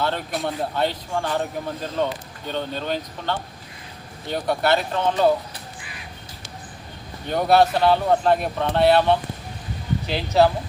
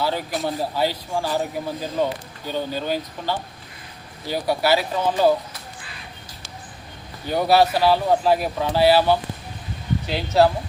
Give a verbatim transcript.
ఆరోగ్య మందిర్ ఆయుష్మాన్ ఆరోగ్య మందిర్లో ఈరోజు నిర్వహించుకున్నాం. ఈ యొక్క కార్యక్రమంలో యోగాసనాలు అట్లాగే ప్రాణాయామం చేయించాము.